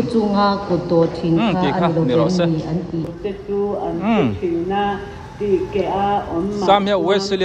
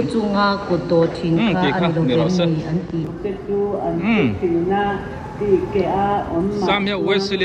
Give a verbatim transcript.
Junga kuto tinta ani Sam here Wesley